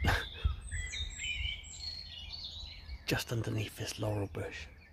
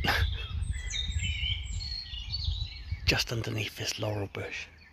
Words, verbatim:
just underneath this laurel bush.